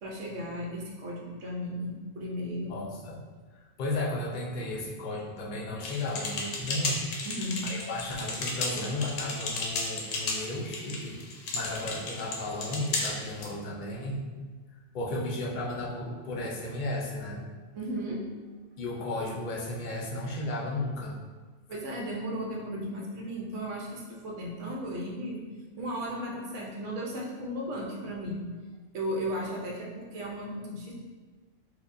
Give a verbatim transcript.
para chegar esse código para mim por e-mail. Nossa. Pois é, quando eu tentei esse código também não chegava de jeito nenhum. Uhum. Aí eu baixava aqui o programa, tava no, no meu chip, mas agora que eu tava falando, que tá demorou também, porque eu pedia pra mandar por, por S M S, né? Uhum. E o código S M S não chegava nunca. Pois é, demorou, demorou demais pra mim. Então eu acho que se tu for tentando aí, uma hora vai dar certo. Não deu certo com o Nubank pra mim. Eu, eu acho até que é porque é uma conta